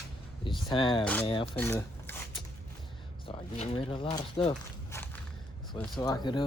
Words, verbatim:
It's time, man. I'm finna start getting rid of a lot of stuff. So, so I could uh